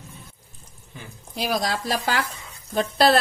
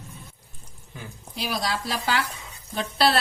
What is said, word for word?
हे बघा आपला पाक घट्ट